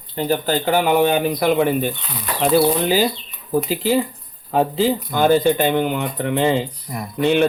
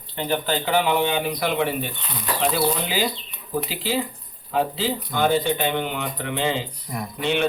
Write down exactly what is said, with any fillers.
నేను చెప్తా ఇక్కడ నలభై ఆరు నిమిషాలు పడింది, అది ఓన్లీ ఉతికి అద్ది ఆరేసే టైమింగ్ మాత్రమే. నీళ్ళు